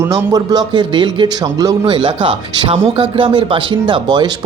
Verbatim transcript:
দু নম্বর ব্লকের রেলগেট সংলগ্ন এলাকা শামকা গ্রামের বাসিন্দা বয়স